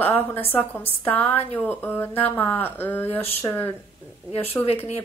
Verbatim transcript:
na svakom stanju. Nama još, još uvijek nije